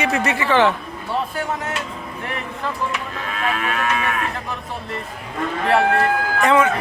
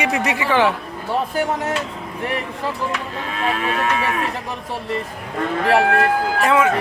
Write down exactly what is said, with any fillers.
বিক্রি করা লসে মানে যে সব গরু মানে চল্লিশ বিয়াল্লিশ এমন